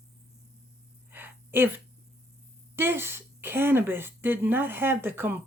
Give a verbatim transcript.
If this cannabis did not have the complete